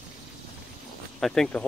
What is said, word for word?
I think the whole